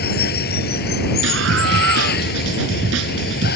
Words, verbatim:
(no speech)